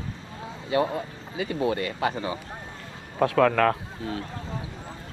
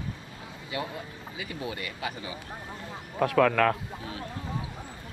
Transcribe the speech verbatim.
Ya, lihat ibu deh, pas no. Pas mana? Hmm.